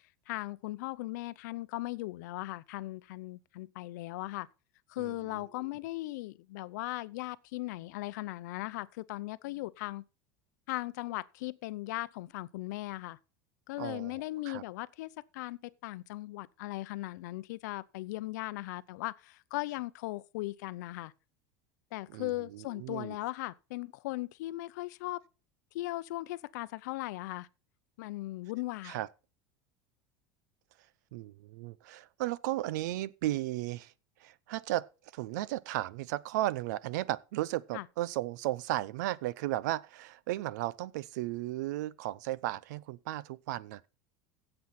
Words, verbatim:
ทางคุณพ่อคุณแม่ท่านก็ไม่อยู่แล้วอะค่ะท่านท่านท่านไปแล้วอะค่ะอืคือเราก็ไม่ได้มแบบว่าญาติที่ไหนอะไรขนาดนั้นน่ะค่ะคือตอนเนี้ยก็อยู่ทางทางจังหวัดที่เป็นญาติของฝั่งคุณแม่อะค่ะก็อ๋อเลยไม่ได้คมีรับแบบว่าเทศกาลไปต่างจังหวัดอะไรขนาดนั้นที่จะไปเยี่ยมญาตินะคะแต่ว่าก็ยังโทรคุยกันน่ะค่ะแต่อืคือส่วนตัวแล้วมอะค่ะเป็นคนที่ไม่ค่อยชอบเที่ยวช่วงเทศกาลสักเท่าไรอะค่ะมันวุ่นวาย ครับอืมเออแล้วก็อันนี้ปีถ้าจะผมน่าจะถามอีกสักข้อหนึ่งแหละอันเนี้ยแบบรู้สึกแบบค่ะเออสงสงสัยมากเลยคือแบบว่าเฮ้ยเหมือนเราต้องไปซื้อของใส่บาตรให้คุณป้าทุกวันน่ะ